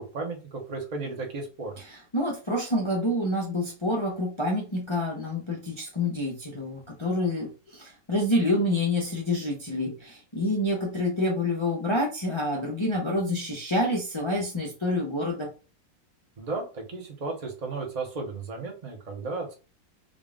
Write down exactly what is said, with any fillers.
У памятников происходили такие споры? Ну вот в прошлом году у нас был спор вокруг памятника одному политическому деятелю, который разделил мнение среди жителей. И некоторые требовали его убрать, а другие, наоборот, защищались, ссылаясь на историю города. Да, такие ситуации становятся особенно заметны, когда